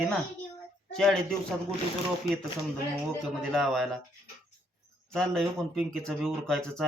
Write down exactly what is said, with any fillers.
ना चाळीस दिवसात गुटीचं रोप येतं समजा मग ओके मध्ये लावायला चाललंय. पण पिंकीचं बी उरकायचं.